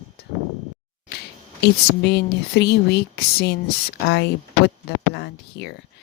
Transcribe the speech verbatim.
It's been three weeks since I put the plant here.